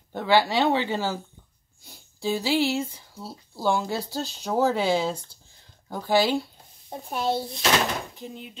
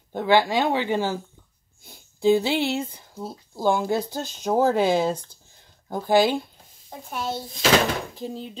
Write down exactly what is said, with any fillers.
But right now we're going to do these longest to shortest. Okay? Okay. Can you do